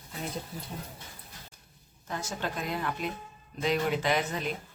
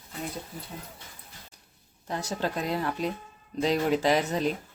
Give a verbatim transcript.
आणि याच्यात पण छान. तर अशा प्रकारे आपले दही वडे तयार झाले.